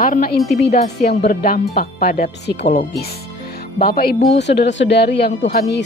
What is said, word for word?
karena intimidasi yang berdampak pada psikologis. Bapak, Ibu, saudara-saudari yang Tuhan Yesus